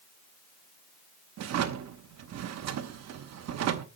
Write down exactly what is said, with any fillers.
(no speech)